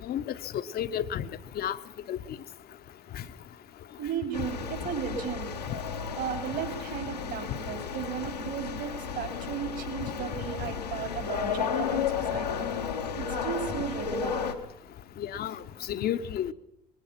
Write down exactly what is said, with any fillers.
complex societal and philosophical themes. Legion, it's a legend. Uh, The Left Hand of Darkness is one of those books that truly changed the way I thought about gender and society. It's still so relevant. Yeah, absolutely.